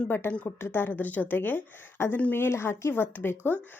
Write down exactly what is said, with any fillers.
Button ಕೊಟ್ಟಿರ್ತಾರೆ ಅದ್ರ ಜೊತೆಗೆ ಅದನ್ನ ಮೇಲೆ ಹಾಕಿ ಒತ್ತಬೇಕು.